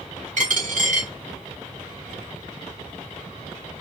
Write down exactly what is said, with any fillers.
(no speech)